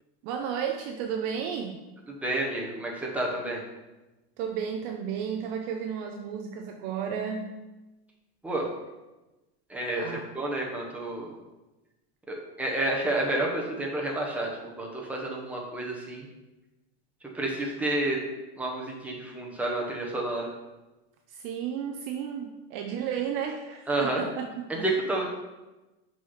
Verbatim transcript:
Boa noite, tudo bem? Tudo bem, amigo? Como é que você tá também? Tô bem também, tava aqui ouvindo umas músicas agora. Pô, é sempre Ah, bom, né? Quando eu tô. eu- é, é- acho que é a melhor coisa que tem pra relaxar. Tipo, quando eu tô fazendo alguma coisa assim, eu preciso ter uma musiquinha de fundo, sabe? Uma trilha sonora. sim, sim, é de lei, né? Aham. É que que tu tá ouvindo?